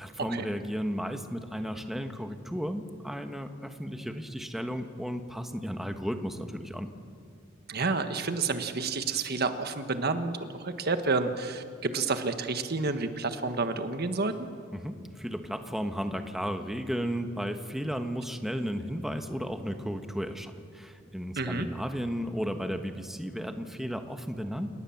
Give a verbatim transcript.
Plattformen Okay. reagieren meist mit einer schnellen Korrektur, eine öffentliche Richtigstellung und passen ihren Algorithmus natürlich an. Ja, ich finde es nämlich wichtig, dass Fehler offen benannt und auch erklärt werden. Gibt es da vielleicht Richtlinien, wie Plattformen damit umgehen sollten? Mhm. Viele Plattformen haben da klare Regeln. Bei Fehlern muss schnell ein Hinweis oder auch eine Korrektur erscheinen. In Mhm. Skandinavien oder bei der B B C werden Fehler offen benannt